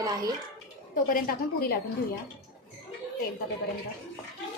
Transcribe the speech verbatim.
आहे तोपर्यंत आपण पुरी लाटून घेऊया तेल तापेपर्यंत.